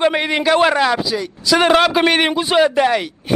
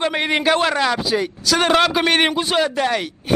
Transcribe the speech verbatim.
roobka ma idinka waraabshay sida roobka ma idinku soo da'ay